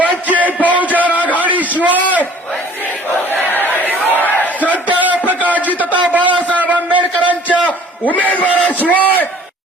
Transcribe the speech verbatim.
वंचित बहुजन आघाडीशिवाय श्रद्धेय प्रकाशजी तथा बाळासाहेब आंबेडकरांच्या उमेदवाराशिवाय